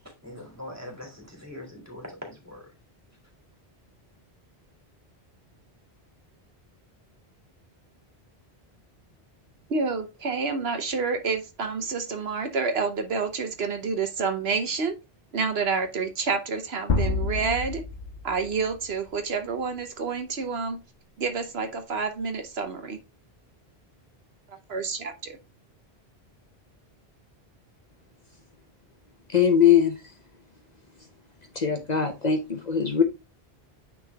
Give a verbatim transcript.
May the Lord add a blessing to his hearers and doers of his word. Okay, I'm not sure if um, Sister Martha or Elder Belcher is going to do the summation. Now that our three chapters have been read, I yield to whichever one is going to um, give us like a five-minute summary of our first chapter. Amen. Dear God, thank you for his